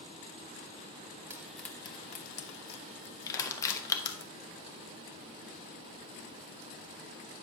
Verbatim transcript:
(no speech)